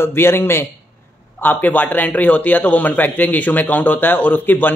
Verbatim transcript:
bearing में आपके water entry होती है तो वो मैन्युफैक्चरिंग इशू में काउंट होता है और उसकी वन